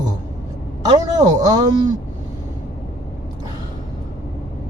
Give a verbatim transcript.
I don't know. Um,